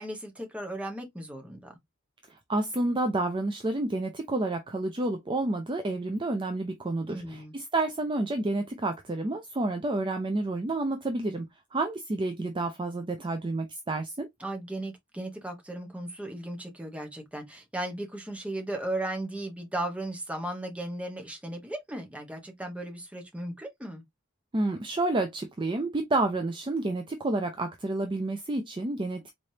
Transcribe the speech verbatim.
nesil tekrar öğrenmek mi zorunda? Aslında davranışların genetik olarak kalıcı olup olmadığı evrimde önemli bir konudur. Hımm. İstersen önce genetik aktarımı, sonra da öğrenmenin rolünü anlatabilirim. Hangisiyle ilgili daha fazla detay duymak istersin? A, genek genetik aktarım konusu ilgimi çekiyor gerçekten. Yani bir kuşun şehirde öğrendiği bir davranış zamanla genlerine işlenebilir mi? Yani gerçekten böyle bir süreç mümkün mü? Hımm, şöyle açıklayayım. Bir davranışın genetik olarak aktarılabilmesi için genetik